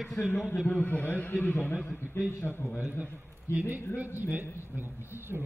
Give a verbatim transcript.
Excellent Diabolo Forez et désormais cette Keisha Forez qui est née le dix mai, qui se présente ici sur le